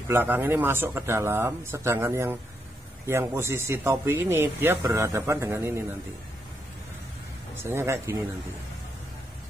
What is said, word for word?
belakang ini masuk ke dalam, sedangkan yang yang posisi topi ini dia berhadapan dengan ini nanti. Misalnya kayak gini nanti.